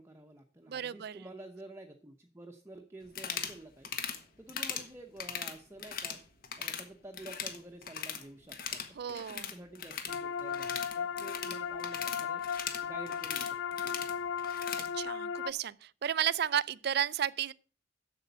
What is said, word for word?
करावं लागतं. बरोबर. तुम्हाला जर नाही का तुमची पर्सनल केस जर असेल ना काही, तर तुम्ही म्हणजे असं नाही का त्याचा तज्ञाचा वगैरे सल्ला घेऊ शकता. हो. त्यासाठी जास्त गाईड करू शकतो. अच्छा, खूपच छान. बरं मला सांगा, इतरांसाठी